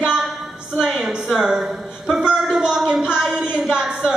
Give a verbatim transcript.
got slammed, sir. Preferred to walk in piety and got served.